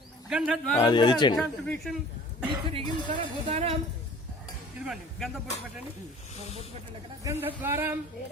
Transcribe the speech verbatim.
గంధ బొట్టు పెట్టండి, బొట్టు పెట్టండి అక్కడ గంధ ద్వారా